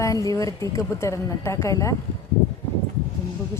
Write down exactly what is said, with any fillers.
बांधलीवरती कबुतरांना टाकायला बघू